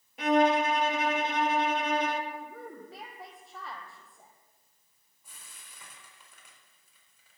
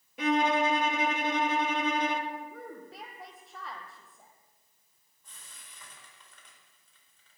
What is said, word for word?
Hmm, bare-faced child, she said.